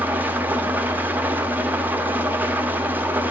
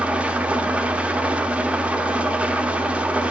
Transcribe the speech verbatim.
(no speech)